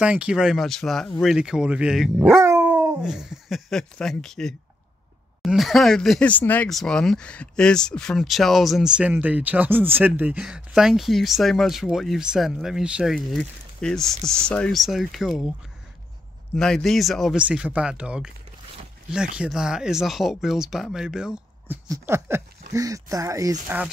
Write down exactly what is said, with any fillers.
Thank you very much for that. Really cool of you. Thank you. Now, this next one is from Charles and Cindy. Charles and Cindy, thank you so much for what you've sent. Let me show you. It's so, so cool. Now, these are obviously for Bat Dog. Look at that. It's a Hot Wheels Batmobile. That is absolutely